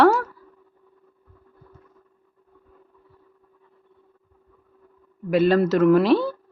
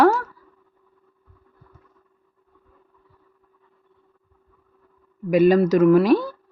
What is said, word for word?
బెల్లం తురుముని